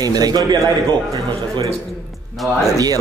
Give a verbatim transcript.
So it's going to be a let it go, pretty much. That's what it is. No, I yeah.